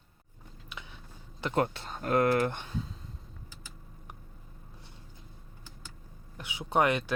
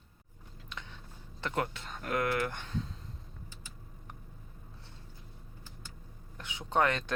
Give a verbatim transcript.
Так от, е... шукаєте